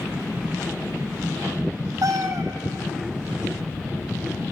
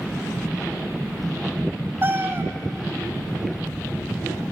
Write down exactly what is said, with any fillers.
(no speech)